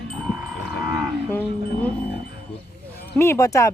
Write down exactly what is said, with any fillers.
มีบ่จ้า